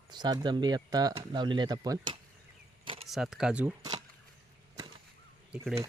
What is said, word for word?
सात जांभे आत्ता लावलेले आहेत आपण, सात काजू, इकडे